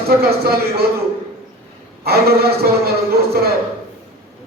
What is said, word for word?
కష్ట కష్టాలు ఈరోజు ఆంధ్ర రాష్ట్రంలో మనం చూస్తున్నాం.